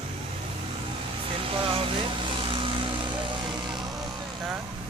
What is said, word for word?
Sell করা হবে। এটা